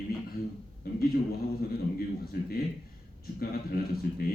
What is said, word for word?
이미 아유 넘기죠 뭐 하고서는 넘기고 갔을 때 주가가 달라졌을 때